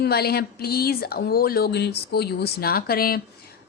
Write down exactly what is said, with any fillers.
वाले हैं प्लीज़ वो लोग इसको यूज़ ना करें।